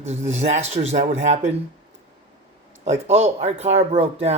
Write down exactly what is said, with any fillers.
the disasters that would happen. Like, oh, our car broke down.